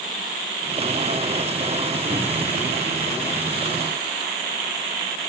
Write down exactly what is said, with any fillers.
(no speech)